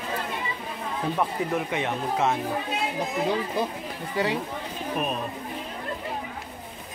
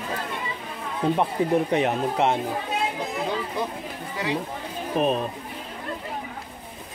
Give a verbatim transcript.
Yung baktidor kaya, magkano? Baktidor? Oh, gusto rin? Oo.